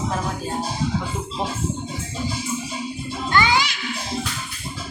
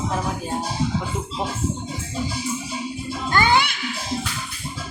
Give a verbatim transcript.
Para dia masuk box.